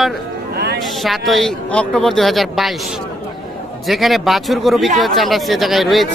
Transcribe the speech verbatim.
সাতই অক্টোবর দুই হাজার বাইশ যেখানে বাছুর গরু বিক্রি হচ্ছে আমরা সে জায়গায় রয়েছি।